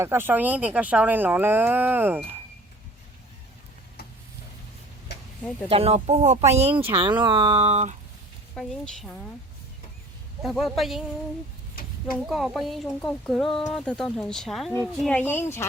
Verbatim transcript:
có sâu nhí thì có sâu lên nó nữa cho nó bố hồ ba yên trắng nó ba yên trắng tại bố ba yên rong cao ba yên rong cao cửa đó từ toàn thành sáng như chỉ là yên trắng